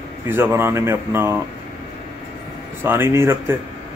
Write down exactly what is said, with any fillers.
Pizza बनाने में अपना सानी नहीं रखते।